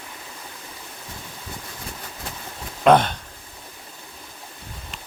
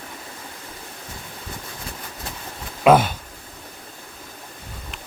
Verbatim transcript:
아.